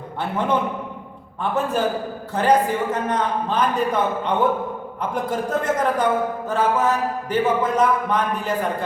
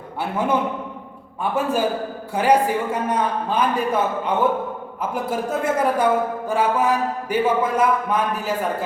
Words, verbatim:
आणि म्हणून आपण जर खऱ्या सेवकांना मान देत आहोत, आपलं कर्तव्य करत आहोत, तर आपण देवबापाला मान दिल्यासारखं